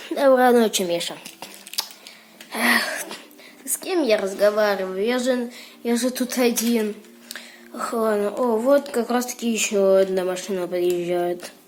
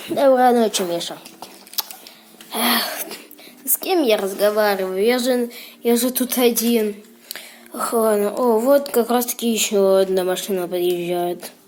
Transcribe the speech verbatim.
Dobra, давайте мешаем. Эх, с кем я разговариваю? Я же, я же тут один. Ох, ладно. О, вот как раз таки еще одна машина подъезжает.